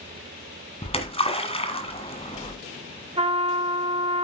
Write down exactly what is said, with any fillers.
(no speech)